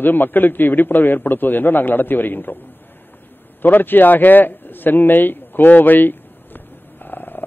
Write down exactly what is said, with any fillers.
மக்களுக்கு விழிப்புணர்வு ஏற்படுத்துவது என்று நாங்கள் நடத்தி வருகின்றோம். தொடர்ச்சியாக சென்னை, கோவை,